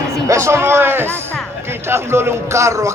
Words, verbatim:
Eso no es quitando un carro